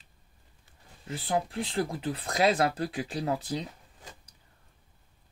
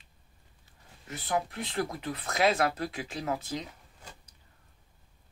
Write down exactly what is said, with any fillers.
Je sens plus le goût de fraise un peu que clémentine.